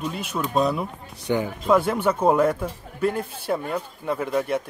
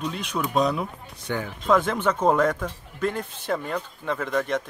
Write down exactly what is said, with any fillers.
do lixo urbano, certo. Fazemos a coleta, beneficiamento, que na verdade é a